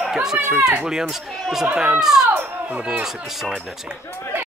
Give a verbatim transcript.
Gets it through to Williams. There's a bounce and the ball's hit the side netting.